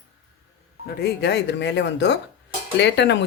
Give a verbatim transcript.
ನೋಡಿ. ಈಗ ಇದ್ರ ಮೇಲೆ ಒಂದು ಪ್ಲೇಟನ್ನು